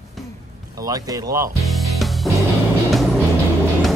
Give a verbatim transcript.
I like it a lot.